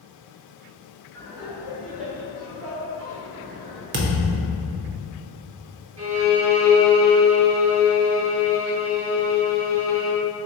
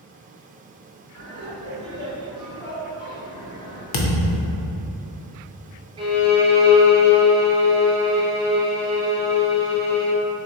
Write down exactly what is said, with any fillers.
(no speech)